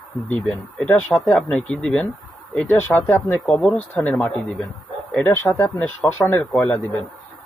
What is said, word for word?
দিবেন। এটার সাথে আপনি কি দিবেন, এটার সাথে আপনি কবরস্থানের মাটি দিবেন, এটার সাথে আপনি শ্মশানের কয়লা দিবেন,